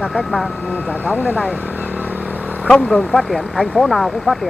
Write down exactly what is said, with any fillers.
Cách mạng giải phóng đến nay không ngừng phát triển, thành phố nào cũng phát triển.